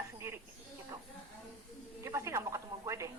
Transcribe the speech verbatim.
sendiri gitu. Dia pasti nggak mau ketemu gue deh.